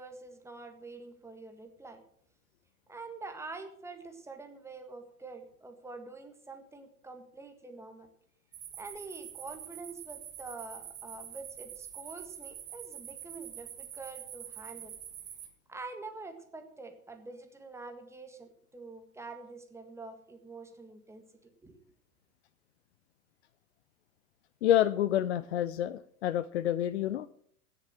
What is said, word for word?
universe is not waiting for your reply. And I felt a sudden wave of guilt uh, for doing something completely normal. And the confidence with uh, uh, which it schools me is becoming difficult to handle. I never expected a digital navigation to carry this level of emotional intensity. Your Google Map has uh, adopted a very, you know,